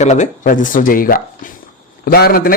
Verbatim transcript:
ഉള്ളത് രജിസ്റ്റർ ചെയ്യുക. ഉദാഹരണത്തിന്